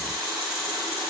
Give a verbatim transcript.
(no speech)